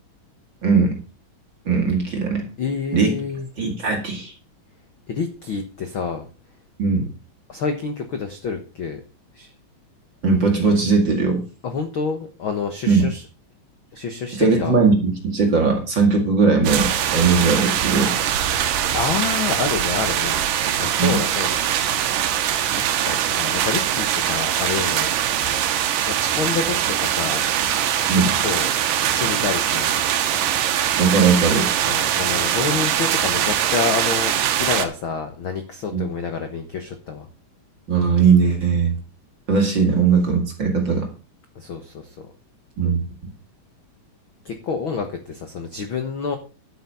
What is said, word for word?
うん。うん、リッキーだね。リッえキーダディ。ー、えリッキーってさ、うん。最近曲出しとるっけ？うんぼちぼち出てるよ。あ、本当？あの、出うん。所し、出所し1ヶてきた？月前に復帰してからさんきょくぐらいもう エムジー あるああー、あるね、あるね。あ、しるよ。そうだ、そうだ。あ、なんかリッキーってさ、あれよね。落ち込んだ時とかさ、うん。うん。結構聴いたりしない？わかるわかる。そう、俺、浪人中とかめちゃくちゃ、あの、聞きながらさ、何クソって思いながら勉強しとったわ。うん。ああ、いいね。正しいね、音楽の使い方が。そうそうそう。うん。結構音楽ってさ、その自分の